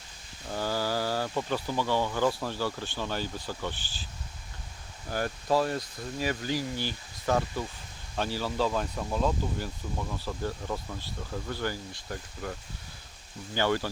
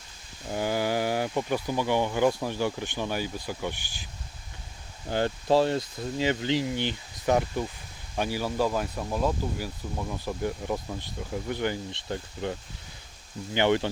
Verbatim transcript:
po prostu mogą rosnąć do określonej wysokości. To jest nie w linii startów ani lądowań samolotów, więc tu mogą sobie rosnąć trochę wyżej niż te, które miały to